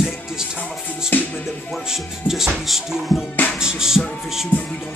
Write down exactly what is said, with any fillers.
Take this time, I feel the spirit of worship. Just be still, no anxious service. You know we don't